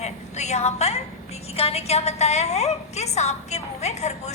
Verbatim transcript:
है। तो यहाँ पर लेखिका ने क्या बताया है कि सांप के मुंह में खरगोश